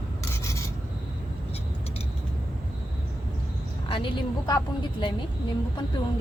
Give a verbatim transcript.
आणि लिंबू कापून घेतलाय मी, लिंबू पण पिळून